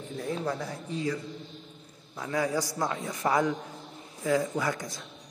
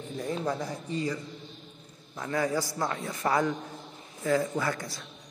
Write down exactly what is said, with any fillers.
العين معناها إير، معناها يصنع يفعل وهكذا.